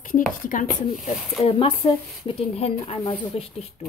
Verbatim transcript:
knete ich die ganze äh, Masse mit den Händen einmal so richtig durch.